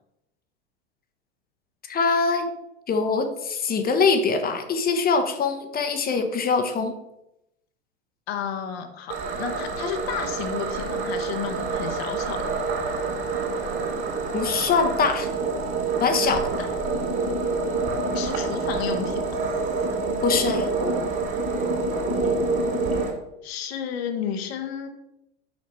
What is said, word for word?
它有几个类别吧，一些需要冲，但一些也不需要冲。呃，好的，那它它是大型物品吗？还是那种很小巧的？不算大，蛮小的。是厨房用品吗？不是。是女生